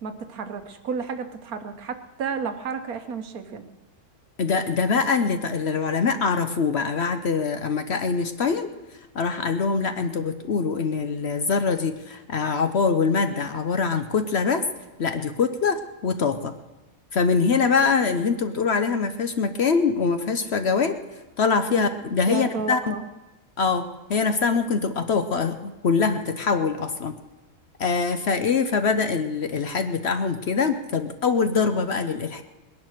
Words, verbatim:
ما بتتحركش، كل حاجه بتتحرك حتى لو حركه احنا مش شايفينها. ده ده بقى اللي ط- اللي العلماء عرفوه بقى بعد اما جاء اينشتاين، راح قال لهم لا انتوا بتقولوا ان الذره دي آه، عباره والماده عباره عن كتله بس، لا دي كتله وطاقه. فمن هنا بقى اللي انتوا بتقولوا عليها ما فيهاش مكان وما فيهاش فجوات، طلع فيها ده هي ده نفسها. طاقه. اه هي نفسها ممكن تبقى طاقه كلها بتتحول اصلا. آه فايه فبدأ ال- الالحاد بتاعهم كده، كانت اول ضربه بقى للالحاد.